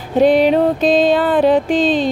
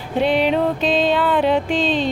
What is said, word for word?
रेणुके आरती